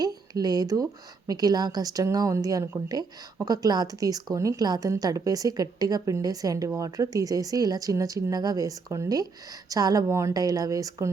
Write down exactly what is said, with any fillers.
లేదు మీకు ఇలా కష్టంగా ఉంది అనుకుంటే ఒక క్లాత్ తీసుకొని క్లాత్ని తడిపేసి గట్టిగా పిండేసేయండి, వాటర్ తీసేసి ఇలా చిన్న చిన్నగా వేసుకోండి. చాలా బాగుంటాయి ఇలా వేసుకుంటే.